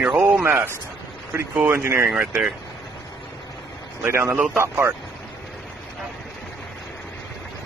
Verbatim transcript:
your whole mast. Pretty cool engineering right there. Lay down the little top part.